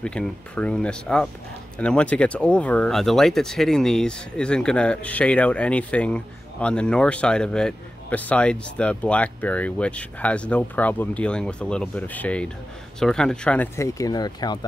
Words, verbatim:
We can prune this up, and then once it gets over, uh, the light that's hitting these isn't gonna shade out anything on the north side of it besides the blackberry, which has no problem dealing with a little bit of shade. So we're kind of trying to take into account that.